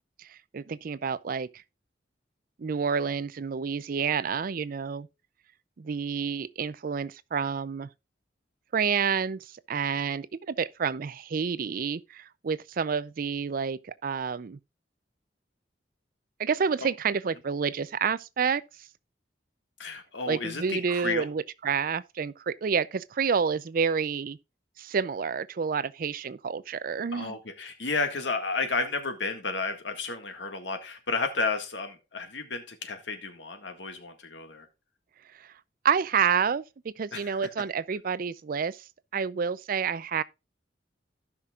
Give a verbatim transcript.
I'm thinking about, like, New Orleans and Louisiana, you know, the influence from France and even a bit from Haiti with some of the, like, um I guess I would say Oh, kind of like religious aspects, oh, like is it the voodoo and Creole? witchcraft and Cre yeah, 'cause Creole is very similar to a lot of Haitian culture. Oh, okay. Yeah, 'cause I I I've never been, but I've I've certainly heard a lot. But I have to ask, um, have you been to Café Du Monde? I've always wanted to go there. I have because, you know, it's on everybody's list. I will say I have